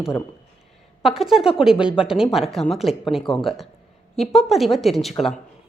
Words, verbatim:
வரும். பக்கத்தில் இருக்கக்கூடிய பெல் பட்டனை மறக்காமல் கிளிக் பண்ணிக்கோங்க. இப்போ பதிவை தெரிஞ்சுக்கலாம்.